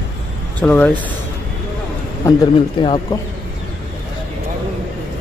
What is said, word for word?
चलो गाइस अंदर मिलते हैं आपको।